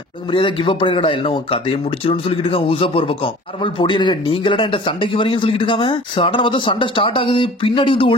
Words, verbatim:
மரியாதை give up பண்ணிருக்கடா, இல்ல உன் கதையை முடிச்சிடும்னு சொல்லிட்டு இருக்கான் ஊசப் ஒரு பக்கம். நார்மல் பொடி எனக்கு நீங்களடா என்கிட்ட சண்டைக்கு வரீங்கன்னு சொல்லிட்டு இருக்காங்க. சடனா பார்த்தா சண்டை ஸ்டார்ட் ஆகுது. பின்னாடி வந்து